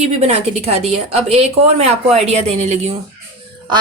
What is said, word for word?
भी बना के दिखा दी है। अब एक और मैं आपको आइडिया देने लगी हूँ।